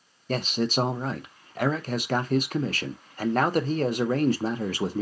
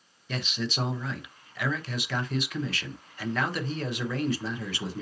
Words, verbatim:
Yes, it's all right. Eric has got his commission, and now that he has arranged matters with